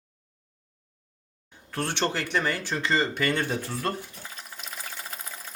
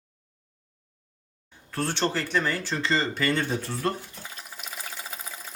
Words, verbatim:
Tuzu çok eklemeyin çünkü peynir de tuzlu.